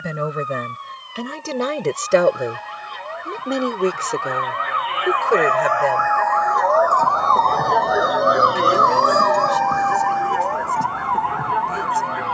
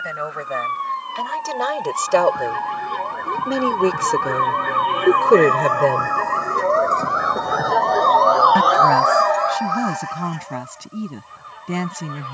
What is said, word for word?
been over them, and I denied it stoutly. Not many weeks ago. Who could it have been? A dress. She was a contrast to Edith, dancing